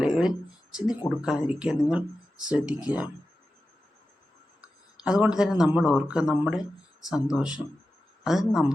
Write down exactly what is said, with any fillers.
ചെന്ന് കൊടുക്കാതിരിക്കാൻ നിങ്ങൾ ശ്രദ്ധിക്കുക. അതുകൊണ്ട് തന്നെ നമ്മൾ ഓർക്കുക, നമ്മുടെ സന്തോഷം അത് നമ്മൾ